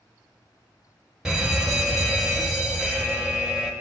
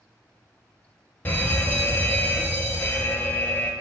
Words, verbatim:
(no speech)